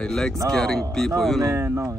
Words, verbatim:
He likes no, scaring people, no, you know. Man, no.